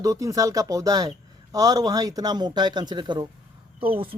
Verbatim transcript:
दो तीन साल का पौधा है और वहाँ इतना मोटा है, कंसिडर करो, तो उसमें